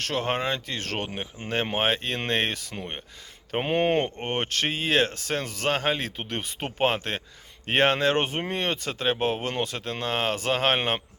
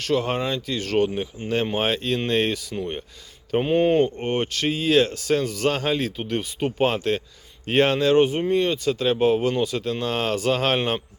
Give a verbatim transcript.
що гарантій жодних немає і не існує. Тому о, чи є сенс взагалі туди вступати, я не розумію. Це треба виносити на загально